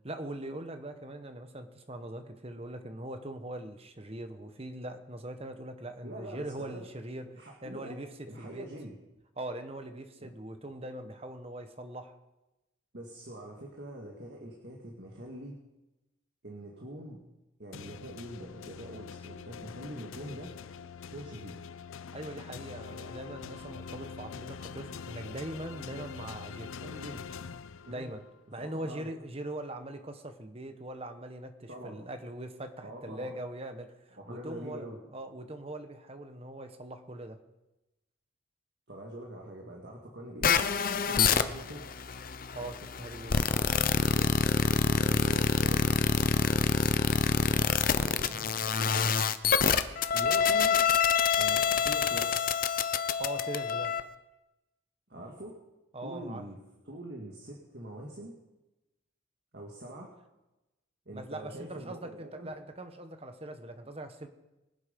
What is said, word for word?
لا، واللي يقول لك بقى كمان، يعني مثلا تسمع نظريات كتير اللي يقول لك ان هو توم هو الشرير، وفي لا نظريه تانيه تقول لك لا، لا ان لا جيري هو بس الشرير لان هو اللي الحقيقة بيفسد في الحقيقة البيت. ايه؟ اه، لان هو اللي بيفسد، وتوم دايما بيحاول ان هو يصلح. بس وعلى فكرة ذكاء الكاتب مخلي ان توم، يعني ذكاء مين ده؟ ذكاء الكاتب مخلي ان توم ده يخش فيه. ايوه، دي حقيقه. أنا دايما مثلا مرتبط في عقليتك كطفل انك دايما دايما مع جيري، دايما، مع ان هو جيري طبعا. جيري هو اللي عمال يكسر في البيت، وهو اللي عمال ينتش في طبعا. الاكل ويفتح اه التلاجة اه ويعمل. وحاجات وتوم هو غريبة ال- قوي. اه وتوم هو اللي بيحاول ان هو يصلح كل ده. طب عايز اقول لك على حاجة بقى، انت عارف فكرني بايه؟ هاري بوتر. اه، شفت هاري بوتر. اللي هو فيلم آه سيريس بلاك. اه، سيريس بلاك. عارفه؟ طول اه، عارف. ال... طول الست مواسم او السبعة، بس انت لا، بس انت شايف مش قصدك، انت لا، البطل. انت كان مش قصدك على سيريس بلاك، انت قصدك على